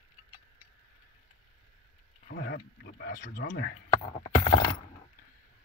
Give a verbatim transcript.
Oh, yeah, the bastard's on there.